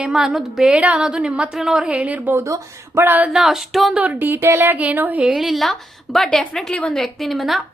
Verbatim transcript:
ಪ್ರೇಮ ಅನ್ನೋದು ಬೇಡ ಅನ್ನೋದು ನಿಮ್ಮ ಹತ್ರನೂ ಅವ್ರು ಹೇಳಿರ್ಬೋದು. ಬಟ್ ಅದನ್ನ ಅಷ್ಟೊಂದು ಅವ್ರು ಡೀಟೇಲ್ ಆಗಿ ಏನೋ ಹೇಳಿಲ್ಲ. ಬಟ್ ಡೆಫಿನೆಟ್ಲಿ ಒಂದು ವ್ಯಕ್ತಿ ನಿಮ್ಮನ್ನ